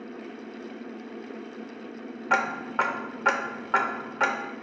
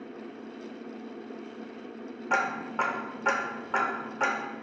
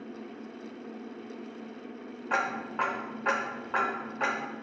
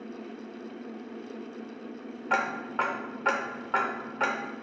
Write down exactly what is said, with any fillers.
(no speech)